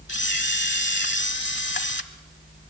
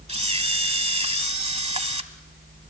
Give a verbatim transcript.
(no speech)